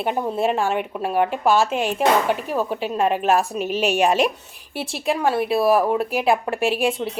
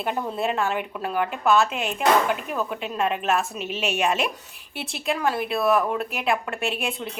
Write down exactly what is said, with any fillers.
ఎందుకంటే ముందుగానే నానబెట్టుకున్నాం కాబట్టి పాత అయితే ఒకటికి ఒకటిన్నర గ్లాసు నీళ్ళు వేయాలి. ఈ చికెన్ మనం ఇటు ఉడికేటప్పుడు పెరిగేసి ఉడికే